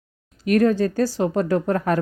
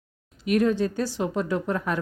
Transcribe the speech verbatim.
ఈరోజైతే super duper hour